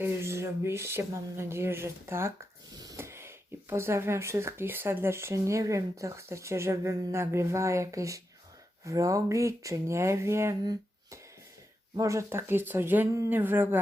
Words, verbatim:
już zrobiliście, mam nadzieję, że tak. I pozdrawiam wszystkich serdecznie. Nie wiem, co chcecie, żebym nagrywała jakieś vlogi, czy nie wiem. Może taki codzienny vlog.